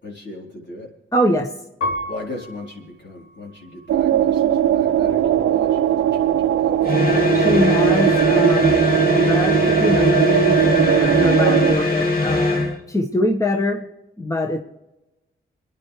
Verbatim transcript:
Was she able to do it? Oh, yes. Well, I guess once you become, once you get diagnosed as diabetic, you realize you have to change your body. She has, um, uh, she's doing better, but it